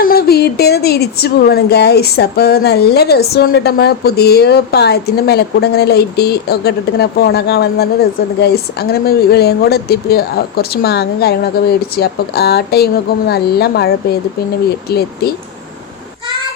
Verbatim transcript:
നമ്മൾ വീട്ടിൽ നിന്ന് തിരിച്ചു പോവാണ് ഗൈസ്. അപ്പോൾ നല്ല രസമുണ്ട് കേട്ടോ. നമ്മൾ പുതിയ പാലത്തിൻ്റെ മേലക്കൂടെ ഇങ്ങനെ ലൈറ്റ് ഒക്കെ ഇട്ടിട്ട് ഇങ്ങനെ പോണ കാണാൻ നല്ല രസമുണ്ട് ഗൈസ്. അങ്ങനെ നമ്മൾ വെളിയങ്കോട് എത്തിയപ്പോൾ കുറച്ച് മാങ്ങ കാര്യങ്ങളൊക്കെ മേടിച്ച്. അപ്പോൾ ആ ടൈമൊക്കെ നല്ല മഴ പെയ്ത് പിന്നെ വീട്ടിലെത്തി.